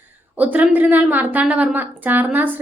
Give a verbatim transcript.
ഉത്രം തിരുനാൾ Marthanda Varma ചാർന്ന